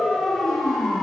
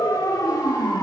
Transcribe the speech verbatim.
(no speech)